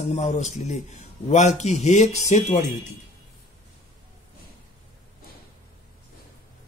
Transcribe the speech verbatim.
संगमावर असलेले वाळकी हे एक शेतवाडी होती.